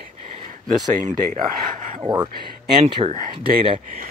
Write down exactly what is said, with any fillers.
the same data or enter data